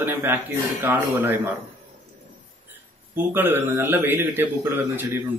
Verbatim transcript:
Pack ചെയ്തൊരു കാട് പോലായി മാറും. പൂക്കൾ വരുന്നത്, നല്ല വെയിൽ കിട്ടിയ പൂക്കൾ വരുന്ന ചെടികളുണ്ട്.